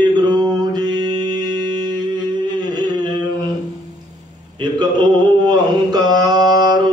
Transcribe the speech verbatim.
गुरु जी एक ओंकार।